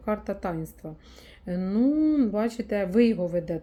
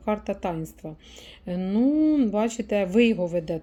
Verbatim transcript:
Карта таїнства. Ну, бачите, ви його ведете.